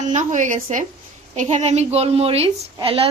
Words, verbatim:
রান্না হয়ে গেছে। এখানে আমি গোলমরিচ, এলাচ